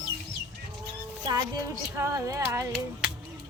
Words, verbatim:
চা দিয়ে রুটি খাওয়া হবে আর